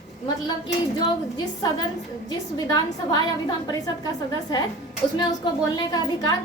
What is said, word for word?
मतलब कि जो जिस सदन जिस विधानसभा या विधान परिषद का सदस्य है उसमें उसको बोलने का अधिकार